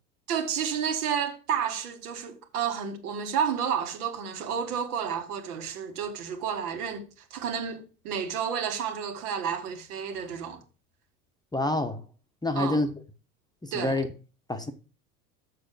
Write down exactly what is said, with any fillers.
就其实那些大师就是呃很，我们学校很多老师都可能是欧洲过来，或者是就只是过来认，他可能每周为了上这个课要来回飞的这种。哇哦，那还真嗯，是，it's 对。very fascinating。